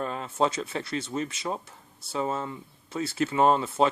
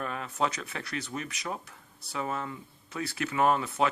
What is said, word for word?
uh, Flytrap Factory's web shop. So um, please keep an eye on the Flytrap